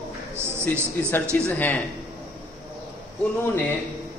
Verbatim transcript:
researches हैं, उन्होंने